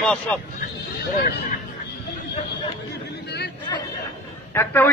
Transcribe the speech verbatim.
একটা